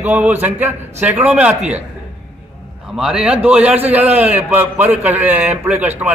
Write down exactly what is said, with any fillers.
वो संख्या सैकड़ों में आती है। हमारे यहाँ दो हजार से ज्यादा पर एम्प्लॉय कस्टमर